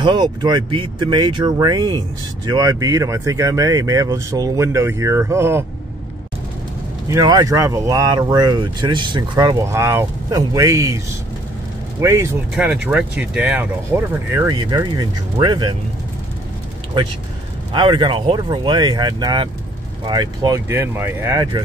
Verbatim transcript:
Hope, do I beat the major rains? Do I beat them? I think I may. May have just a little window here. Oh. You know, I drive a lot of roads, and it's just incredible how Waze, Waze will kind of direct you down to a whole different area you've never even driven, which I would have gone a whole different way had not I plugged in my address